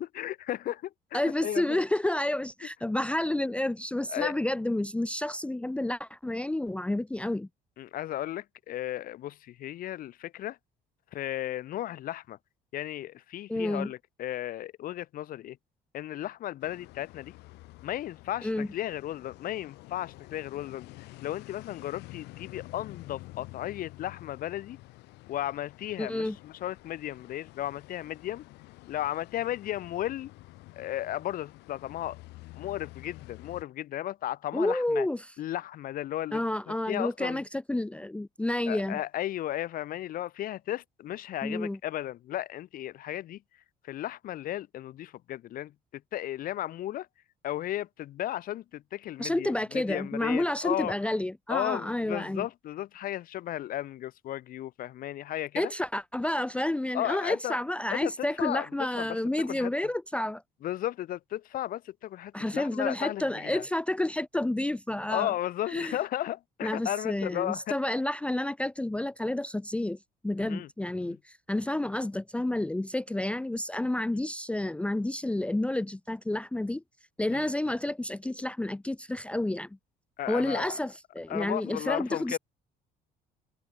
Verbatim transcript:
اي بس ب... ايوه ايوه مش بحلل القرش، بس لا أي- بجد مش مش شخص بيحب اللحمه يعني، وعجبتني قوي. م، عايز اقول لك، آه، بصي هي الفكره في نوع اللحمه. يعني في في هقول امم. لك وجهه نظري ايه، ان اللحمه البلدي بتاعتنا دي ما ينفعش امم. تاكليها غير ويل دان، ما ينفعش تاكليها غير ويل دان. لو انت مثلا جربتي تجيبي انضف قطعيه لحمه بلدي وعملتيها امم. مش مش هقولك ميديوم رير، لو عملتيها ميديوم، لو عملتيها ميديوم ويل، برضه هتطلع طعمها مقرف جدا، مقرف جدا. هي بس طعمها لحمه، اوف. اللحمه ده اللي هو اللي اه اه، تحسيها لو اصلا. كانك تاكل آه، نيه. آه، ايوه ايوه فاهماني، اللي هو فيها تيست مش هيعجبك امم. ابدا. لا انت إيه الحاجات دي في اللحمه اللي هي النظيفه بجد، اللي انت تتق... اللي هي معموله او هي بتتباع عشان تتاكل عشان تبقى ميديوم كده ميديوم معموله، رير. عشان تبقى اه غاليه. اه اه اه، ايوه ايوه. بالظبط بالظبط، حاجه شبه الانجس واجيو، فاهماني، حاجه كده. ادفع بقى، فاهم يعني؟ اه اه ادفع انت بقى، انت عايز تاكل بتدفع لحمه بتدفع بس بتاكل ميديوم رير، حته. ادفع بقى. بالظبط انت بتدفع بس بتاكل حته حرفيا لحمه بتاكل حته، اهلك بيها. ادفع تاكل حته نظيفه. اه. اه بالظبط. لا بس، عارف انت اللي هو. بس طبق اللحمه اللي انا اكلته اللي بقولك عليه ده خطير بجد مم. يعني. انا فاهمه قصدك، فاهمه الفكره يعني، بس انا ما عنديش ما عنديش النولج بتاعت اللحمه دي، لان انا مم. زي ما قلت لك مش اكيله لحمه، انا اكيله فراخ قوي يعني. هو انا للاسف انا يعني معظم اللي الفراخ اعرفهم بتاخد كده.